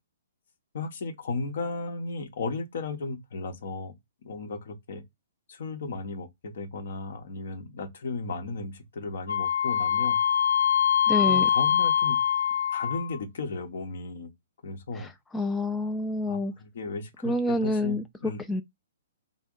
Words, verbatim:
확실히 건강이 어릴 때랑 좀 달라서 뭔가 그렇게 술도 많이 먹게 되거나 아니면 나트륨이 많은 음식들을 많이 먹고 나면 어 네. 다음날 좀 다른 게 느껴져요, 몸이. 그래서 아 아 이게 외식할 때 사실 그러면은 음 그렇겠